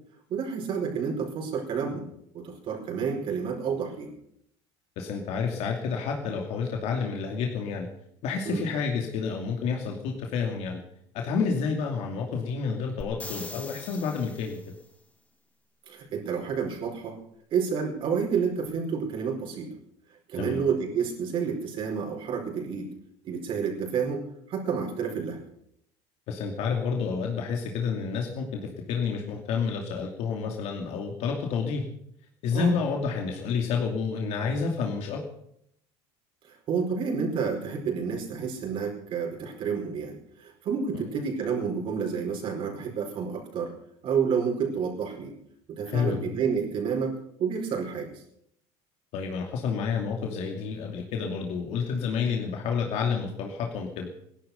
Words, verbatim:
وده هيساعدك إن أنت تفسر كلامهم وتختار كمان كلمات أوضح ليهم. بس أنت عارف ساعات كده حتى لو حاولت أتعلم من لهجتهم يعني، باحس في مم. حاجز كده أو ممكن يحصل سوء تفاهم يعني، أتعامل إزاي بقى مع المواقف دي من غير توتر أو إحساس بعدم الفهم كده؟ أنت لو حاجة مش واضحة اسأل أو عيد اللي أنت فهمته بكلمات بسيطة. كمان تمام. لغة الجسم زي الابتسامة أو حركة الإيد دي بتسهل التفاهم حتى مع اختلاف اللهجة. بس أنت عارف برضه أوقات باحس كده إن الناس ممكن تفتكرني مش مهتم لو سألتهم مثلًا أو طلبت توضيح، إزاي بقى آه، أوضح إن سؤالي سببه إني عايز أفهم مش أكتر؟ هو طبيعي إن أنت تحب إن الناس تحس إنك بتحترمهم يعني، فممكن إمم، تبتدي كلامهم بجملة زي مثلًا أنا باحب أفهم أكتر، أو لو ممكن توضح لي، وده فعلًا فعلًا. بيبين اهتمامك وبيكسر الحاجز. طيب أنا حصل معايا مواقف زي دي قبل كده برضه، وقُلت لزمايلي إني باحاول أتعلم مصطلحاتهم كده.